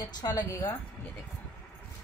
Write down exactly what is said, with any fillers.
अच्छा लगेगा। ये देखो